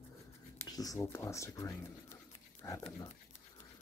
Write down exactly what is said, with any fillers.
Just this little plastic ring wrapping the